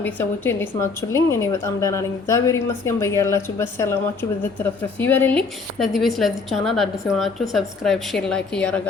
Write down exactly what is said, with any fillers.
ቤተሰቦቼ እንዴት ናችሁልኝ? እኔ በጣም ደህና ነኝ፣ እግዚአብሔር ይመስገን። በያላችሁበት ሰላማችሁ በዚህ ተረፍረፍ ይበልልኝ። ለዚህ ቤት ለዚህ ቻናል አዲስ የሆናችሁ ሰብስክራይብ፣ ሼር፣ ላይክ እያደረጋችሁ